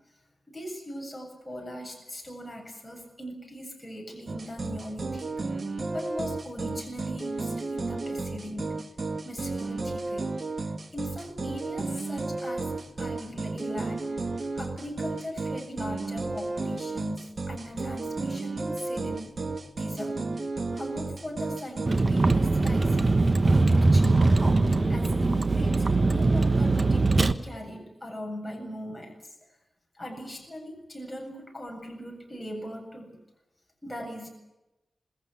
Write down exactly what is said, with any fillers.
This use of polished stone axes increased greatly in the Neolithic, but was originally used in the preceding Mesolithic. In some areas, such as Ireland, agriculture fed larger populations, and the transmission to Sedimentism allowed for the simultaneous rising of genes as immigrants no longer needed to be carried around by nomads. Additionally, children could contribute labor to the